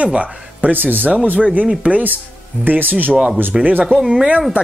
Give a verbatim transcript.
Precisamos ver gameplays desses jogos, beleza? Comenta